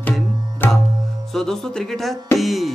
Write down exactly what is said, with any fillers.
तीन दा। सो दोस्तों त्रिकेट है ती।